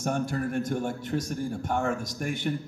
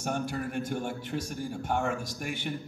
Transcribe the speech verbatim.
The sun turned it into electricity to power the station.